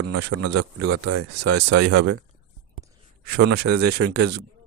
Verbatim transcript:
শূন্য শূন্য যোগ করলে কত হয়? ছয় ছয় হবে। শূন্যর সাথে যে সংখ্যা